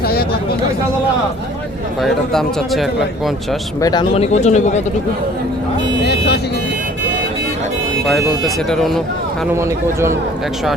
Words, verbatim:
ভাই এটার দাম চাচ্ছে এক লাখ পঞ্চাশ। ভাই এটা আনুমানিক ওজন হইব কতটুকু? ভাই বলতেছে এটার আনুমানিক ওজন একশো